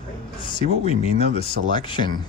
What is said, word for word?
See what we mean though, the selection.